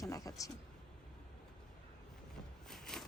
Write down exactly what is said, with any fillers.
দেখাচ্ছি।